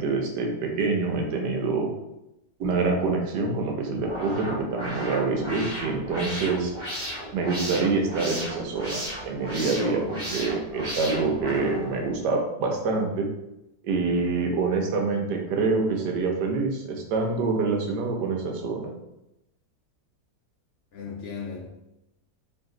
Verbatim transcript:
Desde pequeño he tenido una gran conexión con lo que es el deporte, porque también jugaba béisbol, y entonces me gustaría estar en esas horas, en el día a día, porque es algo que me gusta bastante y honestamente creo que sería feliz estando relacionado con esa zona. Entiendo.